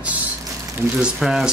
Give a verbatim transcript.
and just pass